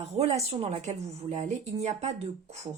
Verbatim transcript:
relation dans laquelle vous voulez aller, il n'y a pas de cours.